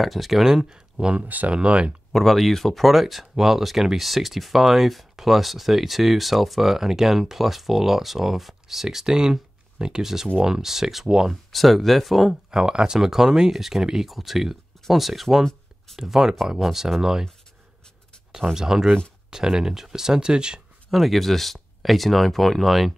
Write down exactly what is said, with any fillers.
reactants going in, one seventy-nine. What about the useful product? Well, that's going to be sixty-five plus thirty-two sulfur, and again plus four lots of sixteen. It gives us one sixty-one. So therefore, our atom economy is going to be equal to one sixty-one divided by one seventy-nine times one hundred, turning into a percentage, and it gives us eighty-nine point nine